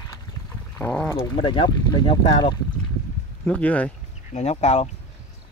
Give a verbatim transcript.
Đó. Đủ mới đầy nhóc, đầy nhóc cao luôn. Nước dưới rồi. Đầy nhóc cao luôn.